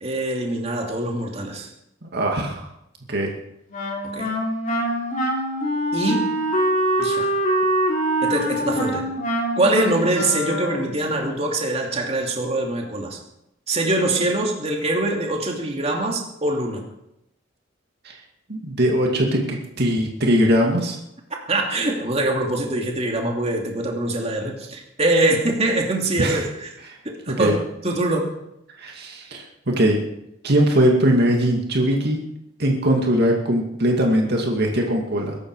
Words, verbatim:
Eliminar a todos los mortales. Ah, okey. Okey. Y, hija, este este está fuerte. ¿Cuál es el nombre del sello que permite a Naruto acceder al chakra del zorro de nueve colas? ¿Sello de los cielos, del héroe, de ocho trigramas o luna? De ocho tri ti trigramas. O sea que a propósito dije trigrama porque te cuesta pronunciar la R. Eh, sí, Okey. tu turno. Okey. ¿Quién fue el primer Jinchuriki en controlar completamente a su bestia con cola?